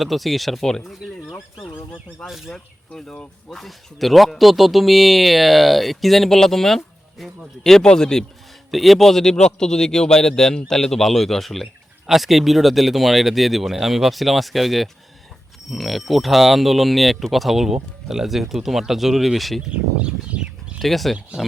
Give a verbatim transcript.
তো চিকিৎসার পরে তো রক্ত তো তুমি কি জানি বললা তোমার এ পজিটিভ, তো এ পজিটিভ রক্ত যদি কেউ বাইরে দেন তাহলে তো ভালো হইতো আসলে। আজকে এই ভিডিওটা দিলে তোমার এটা দিয়ে দিব না, আমি ভাবছিলাম আজকে ওই যে কোঠা আন্দোলন নিয়ে একটু কথা বলবো, তাহলে যেহেতু তোমারটা জরুরি বেশি, ঠিক আছে।